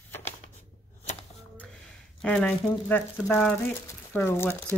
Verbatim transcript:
And I think that's about it for what to